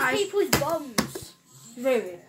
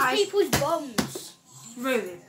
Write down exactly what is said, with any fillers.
people's bombs. Really?